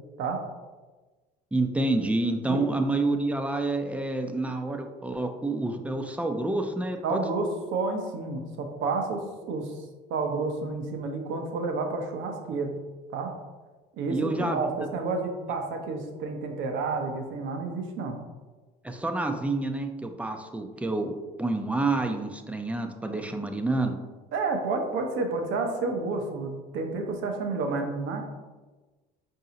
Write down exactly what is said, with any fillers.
tá? Entendi. Então a maioria lá é, é na hora eu coloco o, é o sal grosso, né? Sal Pode ser. grosso só em cima, só passa os, os sal grosso em cima ali quando for levar para churrasqueira, tá? E Esse, eu já vi, esse negócio de passar aqueles trem temperado, aqueles trem lá, não existe não. é só na asinha, né? Que eu passo, que eu ponho um alho, uns trem antes para deixar marinando. É, pode, pode ser, pode ser a seu gosto, o tempero que você acha melhor, mas na